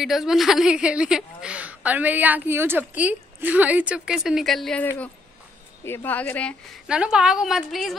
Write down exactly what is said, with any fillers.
Videos बनाने के लिए। और मेरी आंख यूं झपकी, चुपके से निकल लिया। देखो ये भाग रहे हैं। नानू भागो मत प्लीज।